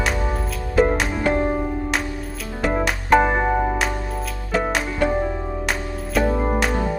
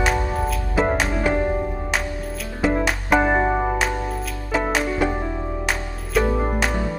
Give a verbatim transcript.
(no speech)